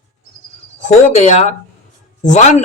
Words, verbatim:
हो गया वन